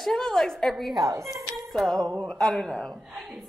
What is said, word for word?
Shanna likes every house, so I don't know.